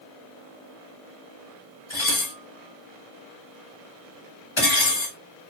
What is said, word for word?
(no speech)